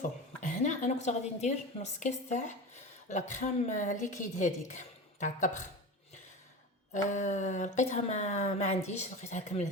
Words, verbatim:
هنا انا كنت غادي ندير نص كاس تاع لا كريم ليكيد هذيك تاع الطبخ. أه لقيتها ما ما عنديش، لقيتها كملت